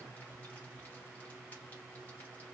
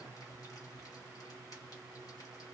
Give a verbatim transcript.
(no speech)